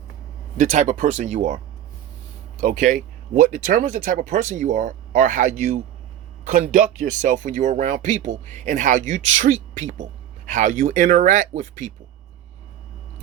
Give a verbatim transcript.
the type of person you are. Okay? What determines the type of person you are are how you conduct yourself when you're around people and how you treat people, how you interact with people.